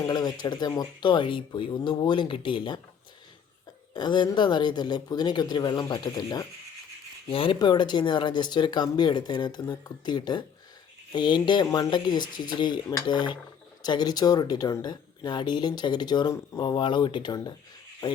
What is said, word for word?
ഞങ്ങൾ വെച്ചെടുത്ത് മൊത്തം അഴുകിപ്പോയി, ഒന്നുപോലും കിട്ടിയില്ല. അതെന്താണെന്നറിയത്തില്ല, പുതിനയ്ക്ക് ഒത്തിരി വെള്ളം പറ്റത്തില്ല. ഞാനിപ്പോൾ ഇവിടെ ചെയ്യുന്നത് പറഞ്ഞാൽ ജസ്റ്റ് ഒരു കമ്പി എടുത്ത് അതിനകത്തുനിന്ന് കുത്തിയിട്ട് അതിൻ്റെ മണ്ടയ്ക്ക് ജസ്റ്റ് ഇച്ചിരി മറ്റേ ചകിരിച്ചോറ് ഇട്ടിട്ടുണ്ട്, പിന്നെ അടിയിലും ചകിരിച്ചോറും വളവും ഇട്ടിട്ടുണ്ട്.